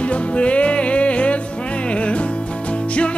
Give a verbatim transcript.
the best friend. She'll